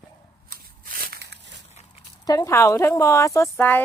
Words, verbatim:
ทั้งเฒ่าทั้งบ่สดใส